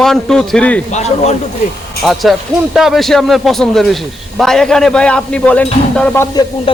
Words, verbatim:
One two three ভাষণ one two three. আচ্ছা, কোনটা বেশি আপনার পছন্দের বেশি ভাই? এখানে ভাই আপনি বলেন কোনটার বাদ দিয়ে কোনটা